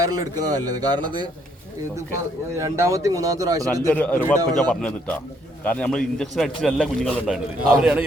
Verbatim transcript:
എടുക്കുന്നത് നല്ലത്. കാരണം ഇത് ഇതിപ്പോ രണ്ടാമത്തെ മൂന്നാമത്തെ പ്രാവശ്യം കാരണം നമ്മൾ ഇഞ്ചക്ഷൻ അടിച്ചിട്ടല്ല കുഞ്ഞുങ്ങളുണ്ടായിരുന്നത്. അവരെയാണ്